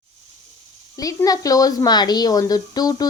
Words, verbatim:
ಲಿಡ್ನ close ಮಾಡಿ ಒಂದು two to